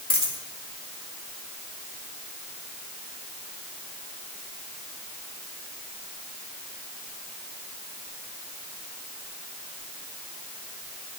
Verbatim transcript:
(no speech)